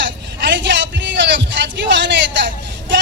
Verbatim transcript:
आणि जी आपली खाजगी वाहनं येतात